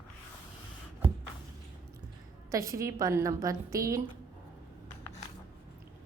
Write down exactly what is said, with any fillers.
तशरीह पन नंबर तीन,